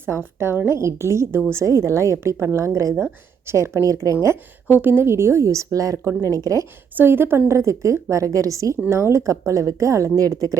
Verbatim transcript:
சாஃப்டான இட்லி, தோசை இதெல்லாம் எப்படி பண்ணலாங்கிறது தான் ஷேர் பண்ணியிருக்கிறேங்க. ஹோப் இந்த வீடியோ யூஸ்ஃபுல்லாக இருக்கும்னு நினைக்கிறேன். ஸோ இது பண்ணுறதுக்கு வரகரிசி நாலு கப் அளவுக்கு அளந்து எடுத்துக்கிறேன்.